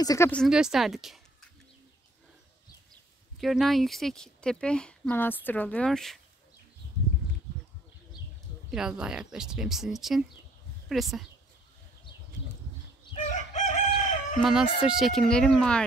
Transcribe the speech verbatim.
Neyse, kapısını gösterdik. Görünen yüksek tepe manastır oluyor. Biraz daha yaklaştırayım sizin için. Burası. Manastır çekimlerim var.